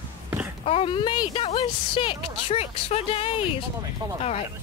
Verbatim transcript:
Oh mate, that was sick. Tricks for days. Alright.